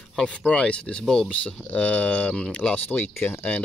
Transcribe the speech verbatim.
half price these bulbs um, last week, and